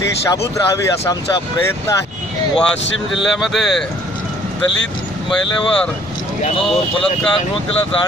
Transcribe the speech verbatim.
ती शाबूत राहावी असा आमचा प्रयत्न आहे। वाशिम जिल्ह्यामध्ये दलित महिलेवर जो बलात्कार करून तिला जाळ